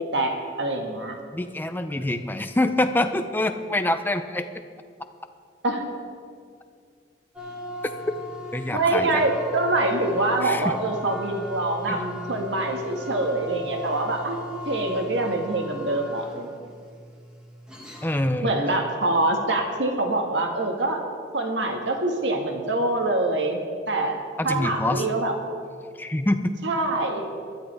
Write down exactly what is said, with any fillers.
แตกอะไรอย่างเงี้ยบิ๊กแอดมันมีเพลงใหม่ ไม่นับได้ไหมไม่อยากใครก็หมายถึงว่าแบบว่าเออเขามีร้องนำคนใหม่เฉยๆอะไรเงี้ยแต่ว่าแบบเพลงมันก็ยังเป็นเพลงเดิมๆแหละเหมือนแบบพอสจากที่เขาบอกว่าเออก็คนใหม่ก็คือเสียงเหมือนโจ้เลยแต่ถ้าถามนี่ก็แบบใช่